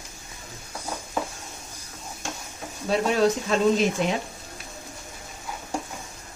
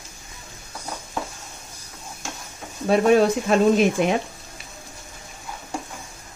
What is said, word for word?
बरोबर व्यवस्थित हलवून घ्यायचं यात.